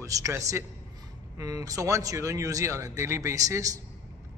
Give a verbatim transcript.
would stress it. Mm, so once you don't use it on a daily basis,